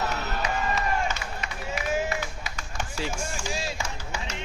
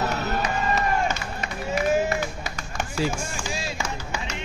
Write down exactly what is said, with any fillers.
six